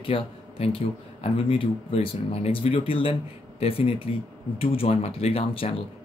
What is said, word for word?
care, thank you, and we'll meet you very soon in my next video. Till then, definitely do join my Telegram channel